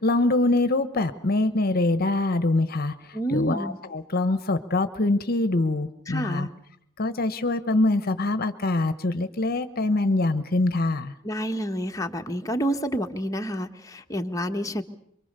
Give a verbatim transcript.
ลองดูในรูปแบบเมฆในเรดาร์ดูไหมคะ อืหรือว่ามใช้กล้องสดรอบพื้นที่ดูนะค่ะคะ ก็จะช่วยประเมินสภาพอากาศจุดเล็กๆได้แม่นยำขึ้นค่ะ ได้เลยค่ะแบบนี้ก็ดูสะดวกดีนะคะอย่างร้านนี้ฉัน